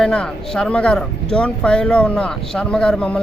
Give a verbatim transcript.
శర్మ గారు zone five లో ఉన్న శర్మ గారు మమ్మల్ని